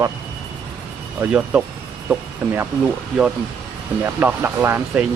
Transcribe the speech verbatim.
giọt tục tục tầm ép lụa do tầm ép đọt đặt lan xây